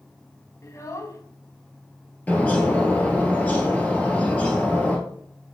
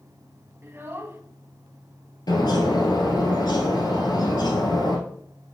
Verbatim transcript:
Hello?